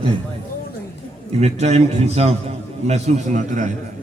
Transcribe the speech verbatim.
इवें time के इंसाफ महसूस ना कराए।